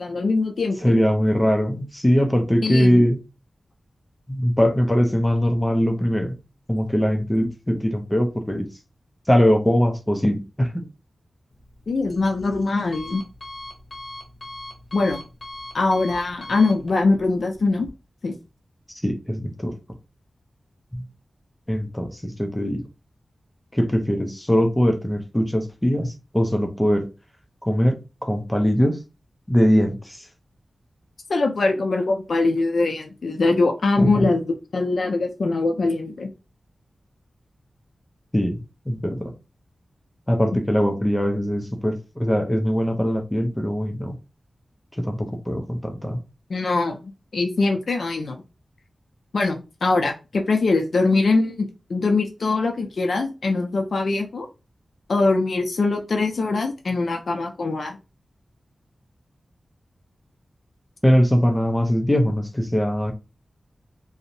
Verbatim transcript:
dando al mismo tiempo. Sería muy raro. Sí, aparte Y que pa- me parece más normal lo primero, como que la gente se tira un pedo por reírse. O sea, lo veo como más posible. sí, es más normal. Bueno, ahora, ah, no, va, me preguntas tú, ¿no? Sí. Sí, es mi turno. Entonces yo te digo, ¿qué prefieres? ¿Solo poder tener duchas frías o solo poder comer con palillos de dientes? Solo poder comer con palillos de dientes. O sea, yo amo las duchas largas con agua caliente. Sí, es verdad. Aparte que el agua fría a veces es súper, o sea, es muy buena para la piel, pero uy, no, yo tampoco puedo con tanta. No, y siempre, ay, no. Bueno, ahora, ¿qué prefieres? ¿Dormir en, dormir todo lo que quieras en un sofá viejo o dormir solo tres horas en una cama cómoda? Pero el sofá nada más es viejo, no es que sea